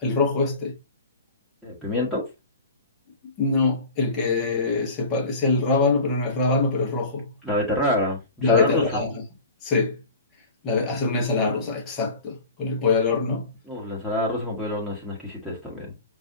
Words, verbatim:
El rojo este. ¿El pimiento? No, el que se parece al rábano, pero no es rábano, pero es rojo. La beterraga. La Ensalada rusa. beterraga, sí. La be- hacer una ensalada rusa, exacto. Con el pollo al horno. Uh, la ensalada rusa con pollo al horno es una exquisitez también.